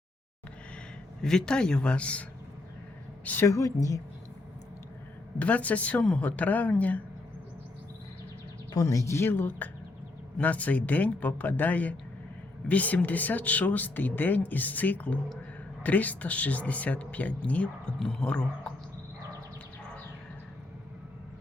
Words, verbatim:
Вітаю вас! Сьогодні, двадцять сьомого травня, понеділок, на цей день попадає вісімдесят шостий день із циклу триста шістдесят п'ять днів одного року.